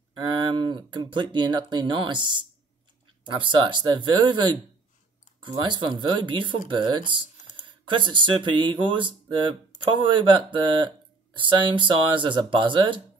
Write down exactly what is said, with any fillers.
um, completely and utterly nice as such. They're very, very graceful and very beautiful birds. Crested super eagles, they're probably about the same size as a buzzard.